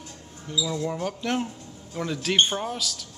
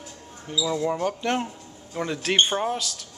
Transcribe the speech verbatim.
You want to warm up now? You want to defrost?